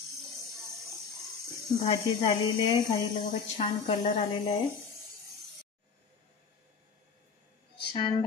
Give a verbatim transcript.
भाजी झालेली आहे, भाजीला बघा छान कलर आलेला आहे, छान